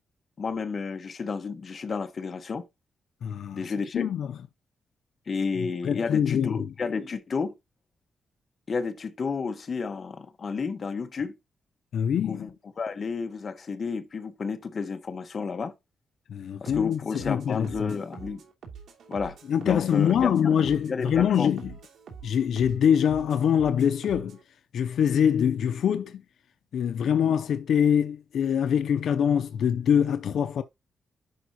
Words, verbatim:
Moi-même, euh, je suis dans une, je suis dans la fédération des Ah, jeux d'échecs super. et Très il y a des privé. tutos, il y a des tutos, il y a des tutos aussi en, en ligne dans YouTube Ah où oui, vous pouvez aller vous accéder et puis vous prenez toutes les informations là-bas parce que vous vraiment, pouvez c'est aussi apprendre intéressant. euh, en ligne. Voilà. Donc, Intéressant. euh, il y a, Moi, il y a- moi, j'ai il y a des vraiment, j'ai plateformes. j'ai- j'ai déjà, avant la blessure, je faisais de- du foot. Euh, vraiment, c'était euh, avec une cadence de deux à trois fois